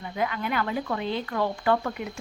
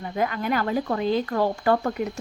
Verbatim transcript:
അങ്ങനെ അവൾ കുറേ ക്രോപ്പ് ടോപ്പൊക്കെ എടുത്ത്